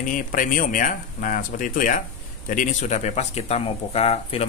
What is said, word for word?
Ini premium ya. Nah seperti itu ya. Jadi ini sudah bebas kita mau buka film